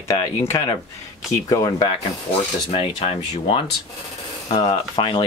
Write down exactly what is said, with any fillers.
that. You can kind of keep going back and forth as many times as you want. Uh, finally,